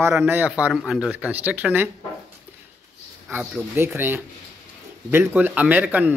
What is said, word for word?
हमारा नया farm under construction है, आप लोग देख रहे हैं, बिल्कुल अमेरिकन